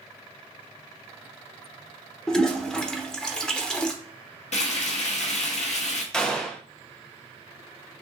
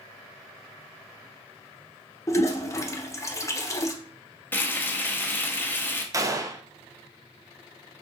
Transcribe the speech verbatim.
(no speech)